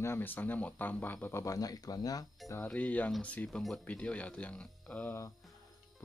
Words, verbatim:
Misalnya mau tambah berapa banyak iklannya dari yang si pembuat video ya, atau yang uh,